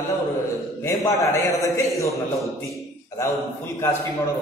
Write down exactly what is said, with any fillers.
நல்ல ஒரு மேம்பாடு அடையிறதுக்கு இது ஒரு நல்ல உத்தி. அதாவது ஃபுல் காஸ்டியூமோட